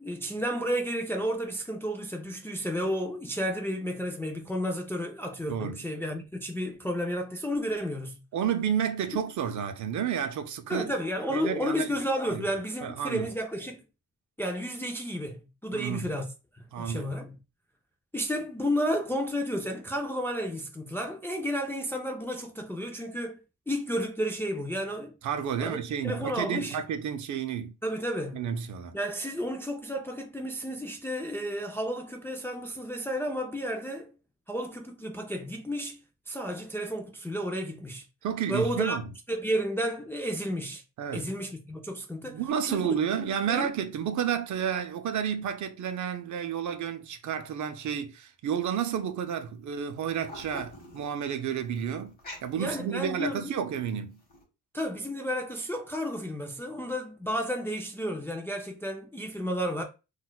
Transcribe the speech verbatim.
Çin'den buraya gelirken orada bir sıkıntı olduysa, düştüyse ve o içeride bir mekanizmayı, bir kondansatörü atıyorum, bir şey yani bir problem yarattıysa onu göremiyoruz. Onu bilmek de çok zor zaten, değil mi? Yani çok sıkı. Tabii tabii. Yani onu onu biz göze alıyoruz. Yani bizim yani, fremiz yaklaşık yani yüzde iki gibi. Bu da iyi bir fren aslında. İşte bunlara kontrol ediyoruz. Yani kargolamayla ilgili sıkıntılar. En genelde insanlar buna çok takılıyor. Çünkü ilk gördükleri şey bu. Yani kargo değil mi? Şeyin, paketin, paketin şeyini tabii, tabii. önemsiyorlar. Yani siz onu çok güzel paketlemişsiniz. İşte e, havalı köpeğe sarmışsınız vesaire ama bir yerde havalı köpüklü paket gitmiş. Sadece telefon kutusuyla oraya gitmiş. Çok ilginç. Ve o da işte bir yerinden ezilmiş. Evet. Ezilmiş bir şey. Çok sıkıntı. Bu nasıl oluyor? Ya yani merak ettim. Bu kadar o kadar iyi paketlenen ve yola gön çıkartılan şey yolda nasıl bu kadar e, hoyratça muamele görebiliyor? Ya bunun yani sizinle bir alakası yok eminim. Tabii bizimle bir alakası yok. Kargo firması. Onu da bazen değiştiriyoruz. Yani gerçekten iyi firmalar var.